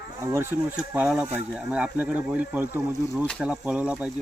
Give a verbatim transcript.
वर्षानुवर्ष पळायला पाहिजे. आम्ही आपल्याकडे बैल पळतो म्हणजे रोज त्याला पळवला पाहिजे.